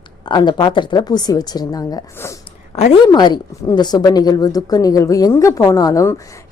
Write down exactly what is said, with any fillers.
அந்த பாத்திரத்தில் பூசி வச்சுருந்தாங்க. அதே மாதிரி இந்த சுப நிகழ்வு துக்க நிகழ்வு எங்கே போனாலும்